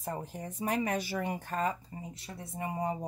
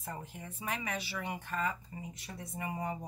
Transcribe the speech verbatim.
So here's my measuring cup. Make sure there's no more